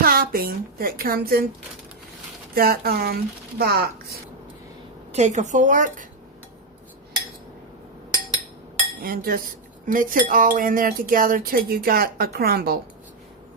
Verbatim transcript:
topping that comes in that um, box. Take a fork and just mix it all in there together till you got a crumble.